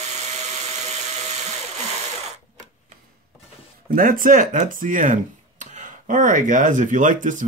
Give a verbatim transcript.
And that's it. That's the end. All right, guys, if you like this video,